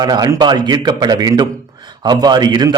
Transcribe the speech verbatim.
அன்பால் ஈர்க்கப்பட வேண்டும். அவ்வாறு இருந்தால்